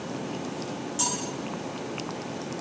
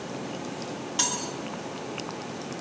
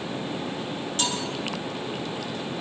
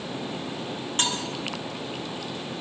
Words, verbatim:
(no speech)